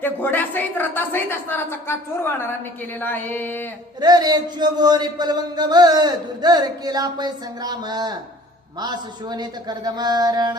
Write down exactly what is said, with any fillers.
ते घोड्यासहित रथासहित असणारा चक्काचूर वानरांनी केलेला आहे. रे क्षोभोरी पलवंगम दुर्धर केला पै संग्राम मास शोनित कर्दमरण